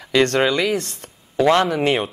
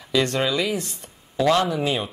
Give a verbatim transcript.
is released one new